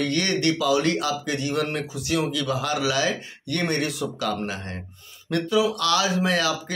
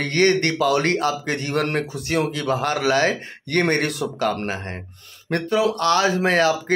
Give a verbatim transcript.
ये दीपावली आपके जीवन में खुशियों की बहार लाए, ये मेरी शुभकामना है। मित्रों, आज मैं आपके